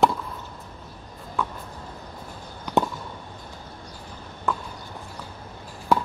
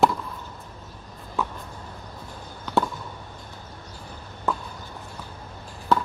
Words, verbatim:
(no speech)